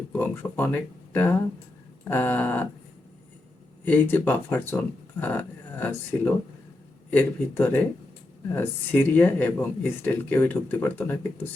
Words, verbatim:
অংশ অনেকটা এই যে বাফার জোন ছিল এর ভিতরে সিরিয়া এবং ইসরায়েল কেউই ঢুকতে পারতো না, কিন্তু